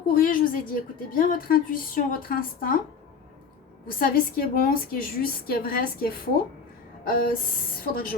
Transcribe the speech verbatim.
Courrier, je vous ai dit, écoutez bien votre intuition, votre instinct. Vous savez ce qui est bon, ce qui est juste, ce qui est vrai, ce qui est faux. Il euh, faudrait que je